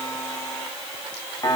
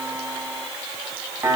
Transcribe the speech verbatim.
(no speech)